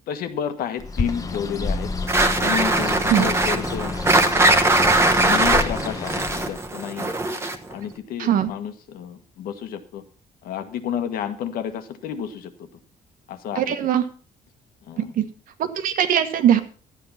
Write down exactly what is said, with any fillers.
तसे बर्थ आहेत, तीन ठेवलेले आहेत. आणि तिथे माणूस बसू शकतो. अगदी कोणाला ध्यान पण करायचं असेल तरी बसू शकतो तो. असं अरे आहे. वाह! नक्कीच. मग तुम्ही कधी असं ध्या